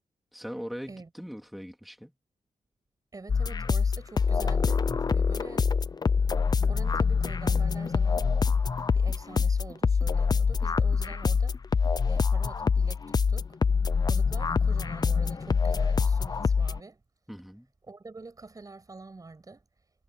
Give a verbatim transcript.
Sen oraya Ee, gittin mi Urfa'ya gitmişken? evet evet, orası da çok güzeldi. Ee, böyle oranın tabii peygamberler zamanında bir efsanesi olduğu söyleniyordu. Biz de o yüzden orada e, para atıp bilet tuttuk. Balıklar da kocaman, bu arada çok güzeldi. Su masmavi. Hı hı. Orada böyle kafeler falan vardı.